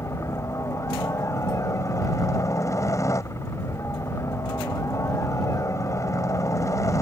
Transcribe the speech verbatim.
(no speech)